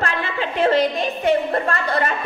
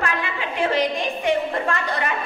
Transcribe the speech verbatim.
पालना करते हुए देश से उग्रवाद और